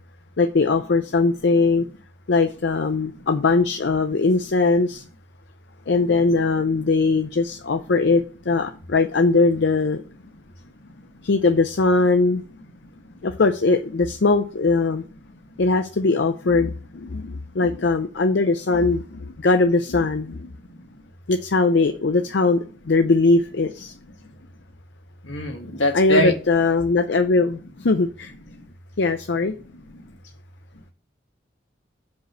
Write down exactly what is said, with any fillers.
Like they offer something like um, a bunch of incense, and then um, they just offer it uh, right under the heat of the sun. Of course, it the smoke um it has to be offered like um, under the sun, god of the sun. That's how they. That's how their belief is. Mm, that's I know very that uh, not every. Yeah, sorry.